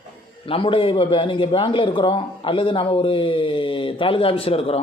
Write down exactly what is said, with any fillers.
நம்முடைய இப்போ நீங்கள் பேங்க்கில் இருக்கிறோம் அல்லது நம்ம ஒரு தாலுகா ஆஃபீஸில் இருக்கிறோம்.